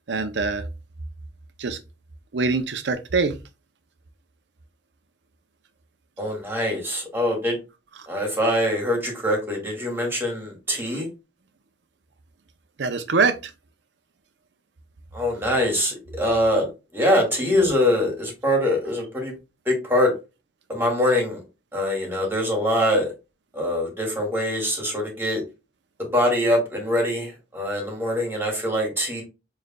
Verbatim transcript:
and uh, just waiting to start the day. Oh, nice. Oh, did if I heard you correctly, did you mention tea? That is correct. Oh, nice. Uh, yeah, tea is a is part of is a pretty big part of my morning. Uh, you know, there's a lot of different ways to sort of get the body up and ready uh, in the morning, and I feel like tea.